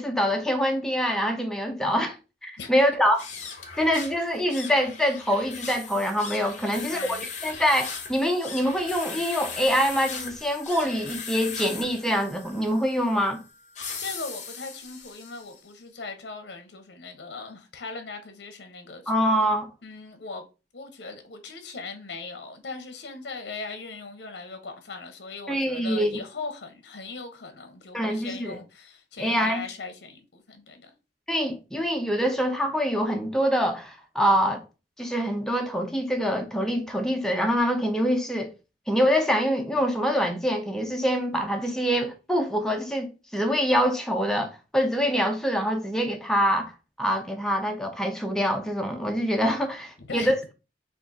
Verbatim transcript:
是找的天昏地暗，然后就没有找，没有找，真的就是一直在在投，一直在投，然后没有，可能就是我现在你们有你们会用运用 A I 吗？就是先过滤一些简历这样子，你们会用吗？这个我不太清楚，因为我不是在招人，就是那个 talent acquisition 那个。哦。嗯，我不觉得，我之前没有，但是现在 A I 运用越来越广泛了，所以我觉得以后很很有可能就会先用先用 A I 筛选一部分，对的。对，因为有的时候它会有很多的啊、呃，就是很多投递这个投递投递者，然后他们肯定会是。肯定我在想用用什么软件，肯定是先把它这些不符合这些职位要求的或者职位描述，然后直接给它啊、呃、给它那个排除掉。这种我就觉得有的